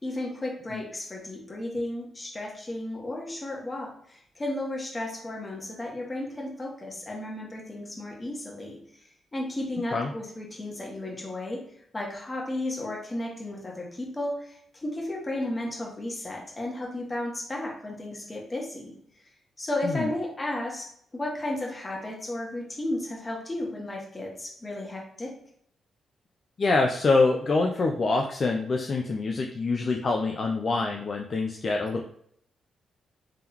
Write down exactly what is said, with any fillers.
Even quick breaks for deep breathing, stretching, or a short walk can lower stress hormones so that your brain can focus and remember things more easily. And keeping up Okay. with routines that you enjoy, like hobbies or connecting with other people, can give your brain a mental reset and help you bounce back when things get busy. So, if I Hmm. may ask, what kinds of habits or routines have helped you when life gets really hectic? Yeah, so going for walks and listening to music usually help me unwind when things get a little